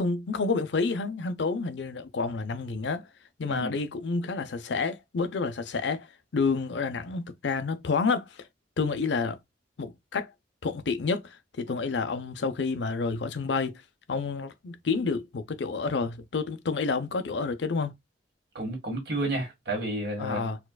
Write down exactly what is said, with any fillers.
Ừm, không có viện phí, hắn hắn tốn hình như là của ông là năm nghìn á, nhưng mà Ừm. đi cũng khá là sạch sẽ, bus rất là sạch sẽ. Đường ở Đà Nẵng thực ra nó thoáng lắm. Tôi nghĩ là một cách thuận tiện nhất thì tôi nghĩ là ông sau khi mà rời khỏi sân bay, ông kiếm được một cái chỗ ở rồi. Tôi tôi nghĩ là ông có chỗ ở rồi chứ đúng không? Cũng cũng chưa nha, tại vì, ờ, Ờ.